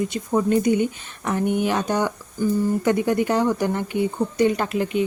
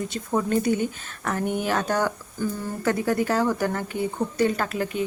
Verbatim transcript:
ची फोडणी दिली आणि आता कधी कधी काय होतं ना की खूप तेल टाकलं की